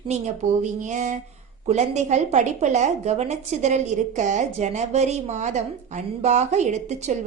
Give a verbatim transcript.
நீங்க போவீங்க. குழந்தைகள் படிப்புல கவனச்சிதறல் இருக்க ஜனவரி மாதம் அன்பாக எடுத்து சொல்வது